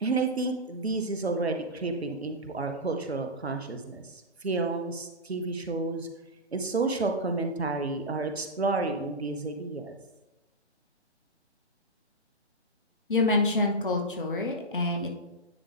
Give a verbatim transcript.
And I think this is already creeping into our cultural consciousness. Films, T V shows, and social commentary are exploring these ideas. You mentioned culture, and it